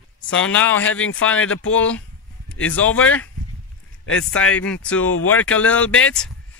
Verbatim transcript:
So now, having fun at the pool is over. It's time to work a little bit.